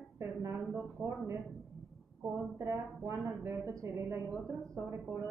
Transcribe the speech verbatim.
Fernando Corner contra Juan Alberto Chevela y otros sobre coro